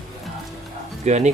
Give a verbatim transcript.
เกลือนี่